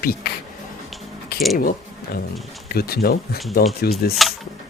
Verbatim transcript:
peak. Okay, well, um, good to know. Don't use this